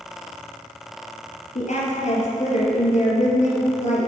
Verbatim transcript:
The Aztecs glittered in their rhythmic flight